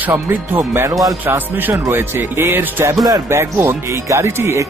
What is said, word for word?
সমৃদ্ধ manual transmission রয়েছে। এর স্ট্যাবুলার ব্যাকবোন এই গাড়িটি